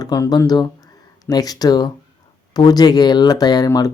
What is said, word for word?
ಮಾಡ್ಕೊಂಡು ಬಂದು ನೆಕ್ಸ್ಟು ಪೂಜೆಗೆ ಎಲ್ಲ ತಯಾರಿ ಮಾಡ್ಕೊಂಡು